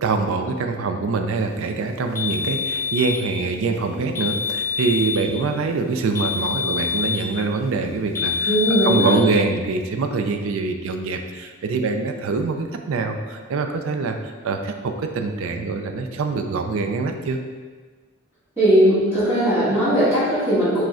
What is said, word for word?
toàn bộ cái căn phòng của mình hay là kể cả trong những cái gian hè gian phòng khác nữa, thì bạn cũng đã thấy được cái sự mệt mỏi và bạn cũng đã nhận ra vấn đề cái việc là ờ, Ừm, không đúng gọn rồi. gàng thì sẽ mất thời gian cho việc dọn dẹp. Vậy thì bạn đã thử một cái cách nào để mà có thể là, ờ, khắc phục cái tình trạng, gọi là, nó không được gọn gàng ngăn nắp chưa? Thì thực ra là nói về cách á thì mình cũng